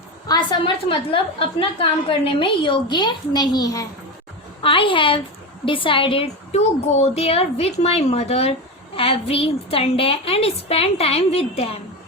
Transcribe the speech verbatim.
असमर्थ मतलब अपना काम करने में योग्य नहीं है। I have decided to go there with my mother every Sunday and spend time with them.